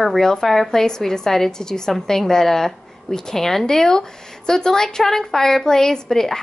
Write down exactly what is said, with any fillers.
our real fireplace, we decided to do something that uh, we can do. So it's an electronic fireplace, but it